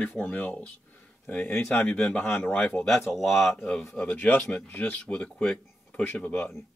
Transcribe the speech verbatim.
thirty-four mils. Anytime you've been behind the rifle, that's a lot of, of adjustment just with a quick push of a button.